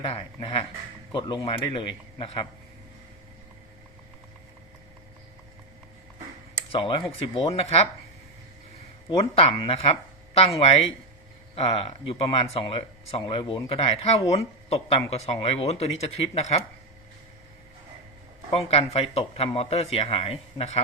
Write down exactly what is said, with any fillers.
ได้นะฮะกดลงมาได้เลยนะครับสองร้อยหกสิบโวลต์นะครับโวลต์ต่ำนะครับตั้งไว้อ่าอยู่ประมาณสองร้อย สองร้อยโวลต์ก็ได้ถ้าโวลต์ตกต่ำกว่าสองร้อยโวลต์ตัวนี้จะทริปนะครับป้องกันไฟตกทำมอเตอร์เสียหายนะครับ